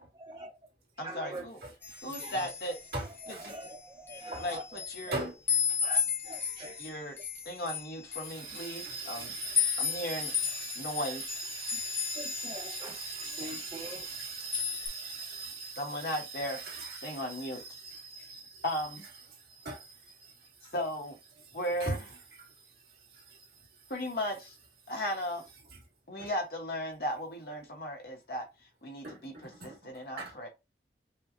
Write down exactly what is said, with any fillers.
I'm sorry, who, who's that that puts you, like, put your your thing on mute for me, please? Um, I'm hearing noise. Someone had their thing on mute. Um, so we're pretty much, Hannah, we have to learn that what we learned from her is that we need to be persistent in our prayer.